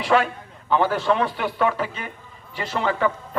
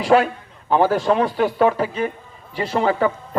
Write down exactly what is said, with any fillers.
বিষয় আমাদের সমস্ত স্তর থেকে যে সময় একটা